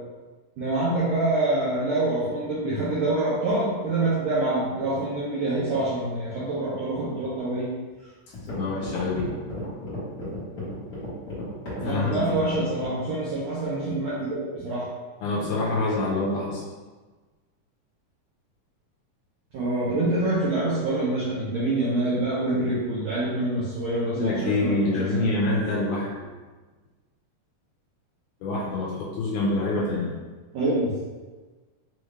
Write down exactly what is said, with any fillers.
لو عندك بقى لو عثمان ديمبلي خد دوري ابطال كده ماتت بقى يا معلم، كده عثمان ديمبلي هيكسب عشان خد دوري ابطال واخد بطولات دوليه. تبقى وحشه قوي دي. انا هتبقى وحشه بصراحه، خصوصا ان سلمان حسن الموسم ده مأدي جدا بصراحه. انا بصراحه هزعل لو ده حصل. اه طب انت ايه رايك في اللعيبه الصغيره اللي نشأت دي؟ لامين يامال بقى وإندريك والعيال النجم الصغير ده لك ايه، سبعتاشر مين تمنتاشر لامين سنه. يامال ده لوحده لوحده، ما تحطوش جنب لعيبه تانية. ايوه بس